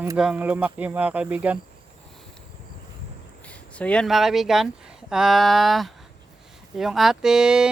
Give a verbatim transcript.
hanggang lumaki mga kaibigan. So yun mga kaibigan, uh, yung ating